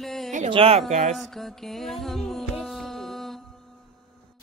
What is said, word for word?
Good job, guys.